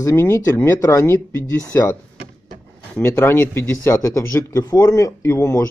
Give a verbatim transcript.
Заменитель метронит пятьдесят. метронит пятьдесят это в жидкой форме, его можно